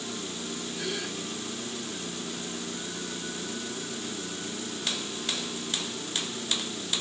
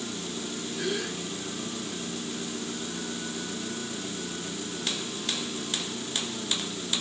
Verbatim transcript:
(no speech)